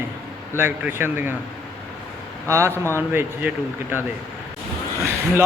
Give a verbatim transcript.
Electrician ਦੀਆਂ ਆਹ ਸਮਾਨ ਵਿੱਚ ਜੇ ਟੂਲ ਕਿੱਟਾਂ ਦੇ।